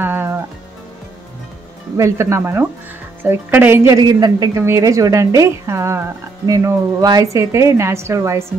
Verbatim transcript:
వెళ్తున్నామను. So ఇక్కడ ఏం జరిగిందంటే ఇంకా మీరే చూడండి. నేను వాయిస్ అయితే న్యాచురల్ వాయిస్